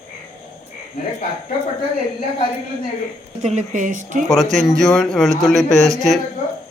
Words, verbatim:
കഷ്ടപ്പെട്ടാൽ എല്ലാ കാര്യങ്ങളും നേടും. വെളുത്തുള്ളി പേസ്റ്റ്, കുറച്ച് ഇഞ്ചി വെളുത്തുള്ളി പേസ്റ്റ്,